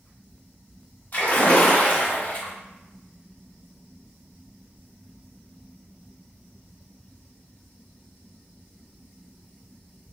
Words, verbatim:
(no speech)